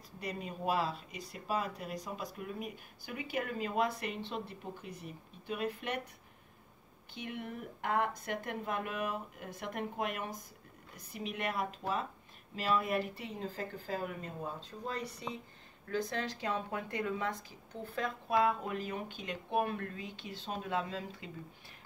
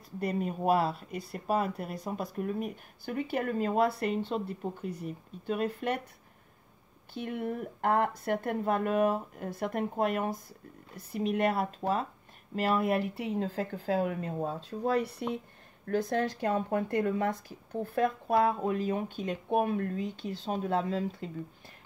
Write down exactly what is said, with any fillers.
des miroirs et c'est pas intéressant parce que le, celui qui a le miroir, c'est une sorte d'hypocrisie. Il te reflète qu'il a certaines valeurs, euh, certaines croyances similaires à toi, mais en réalité, il ne fait que faire le miroir. Tu vois ici le singe qui a emprunté le masque pour faire croire aux lions qu'il est comme lui, qu'ils sont de la même tribu.